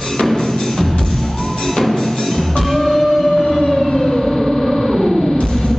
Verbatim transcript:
(no speech)